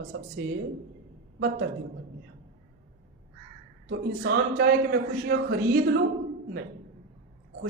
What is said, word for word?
सबसे बदतर दिन बन गया। तो इंसान चाहे कि मैं खुशियां खरीद लूं, नहीं,